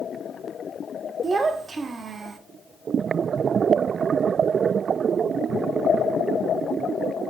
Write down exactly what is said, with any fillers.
Water.